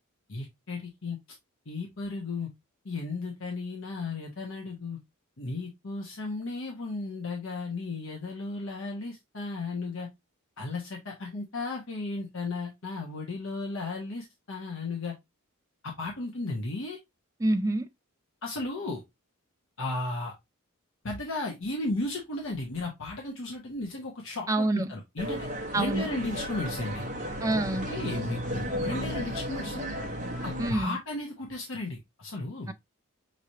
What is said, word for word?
ఎక్కడికి ఈ పరుగు ఎందుకని నా ఎదనడుగు నీకోసం నే ఉండగా నీ ఎదలో లాలిస్తానుగా అలసట అంటావేంటన నా ఒడిలో లాలిస్తానుగా ఆ పాటుంటుందండి. హుహు. అసలు ఆహ్, పెద్దగా ఏమి మ్యూజిక్ ఉండదండి. మీరు ఆ పాట గాని చూసినట్టయితే నిజంగా ఒక అవును. షాక్‌లోకెళ్తారు. ఏంటంటే రెండే అవును. రెండు ఇన్‌స్ట్రుమెంట్స్ అండి. ఆ! ఓకే. మీకు రెండే రెండు ఇన్‌స్ట్రుమెంట్స్ ఆ హ్మ్. పాటనేది కొట్టేస్తారండి. అసలు ఆ!